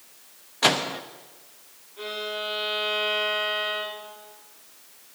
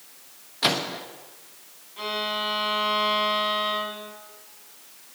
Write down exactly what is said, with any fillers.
(no speech)